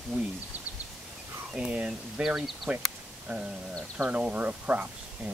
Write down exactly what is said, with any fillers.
weeds and very quick uh, turnover of crops.